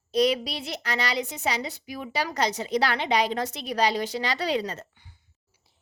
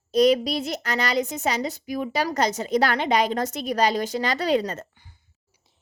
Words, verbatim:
A B G analysis and sputum culture. ഇതാണ് diagnostic ഇവാലുവേഷനകത്ത് വരുന്നത്.